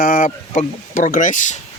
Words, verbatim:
uh, pag-progress